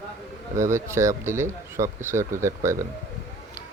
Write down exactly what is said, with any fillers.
এভাবে চাপ দিলে সব কিছু এ টু জেড পাইবেন।